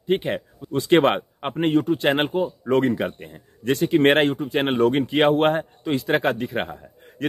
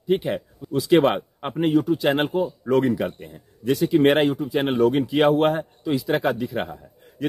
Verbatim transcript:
ठीक है। उसके बाद अपने यूट्यूब चैनल को लॉगिन करते हैं। जैसे कि मेरा यूट्यूब चैनल लॉगिन किया हुआ है तो इस तरह का दिख रहा है।